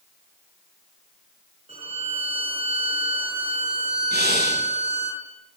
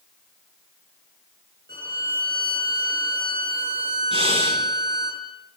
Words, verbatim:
(no speech)